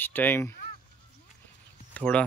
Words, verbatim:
इस टाइम थोड़ा